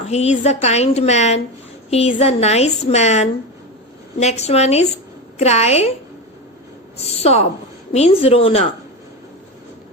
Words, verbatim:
He is a kind man. He is a nice man. Next one is cry, sob, means rona.